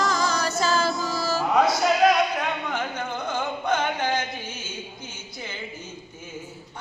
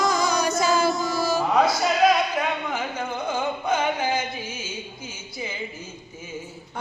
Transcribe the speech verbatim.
ఆశవు ఆశల భ్రమలో పలరీతి చెడితే